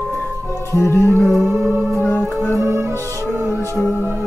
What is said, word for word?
霧の中の少女